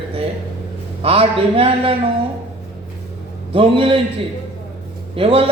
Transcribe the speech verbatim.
ఆ డిమాండ్లను దొంగిలించి ఎవరు